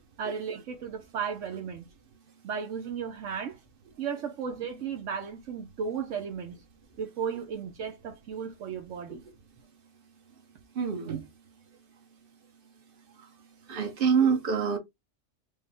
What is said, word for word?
are related to the five elements. By using your hands, you are supposedly balancing those elements before you ingest the fuel for your body. Hmm. I think uh,